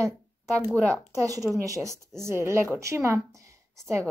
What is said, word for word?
Ta góra też również jest z Lego Teama, z tego